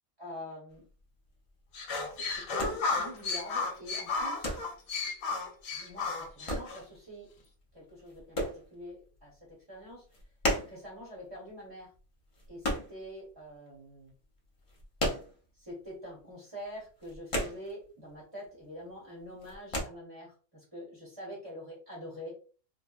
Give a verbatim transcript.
Um, et j'associe quelque chose de bien particulier à cette expérience. Récemment, j'avais perdu ma mère et c'était, euh, c'était un concert que je faisais dans ma tête, évidemment un hommage à ma mère, parce que je savais qu'elle aurait adoré